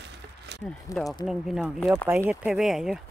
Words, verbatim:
ดอกหนึ่งพี่น้องเลี้ยวไปเฮ็ดไผ่แว่อยู่